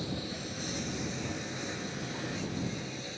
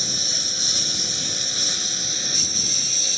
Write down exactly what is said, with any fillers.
(no speech)